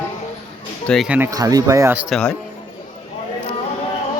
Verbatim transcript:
তো এখানে খালি পায়ে আসতে হয়।